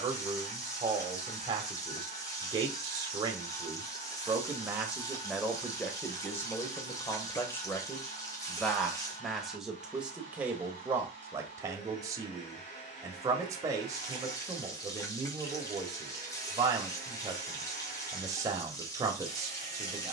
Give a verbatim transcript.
Rooms, halls, and passages gaped strangely. Broken masses of metal projected dismally from the complex wreckage. Vast masses of twisted cable dropped like tangled seaweed, and from its base came a tumult of innumerable voices, violent concussions, and the sound of trumpets.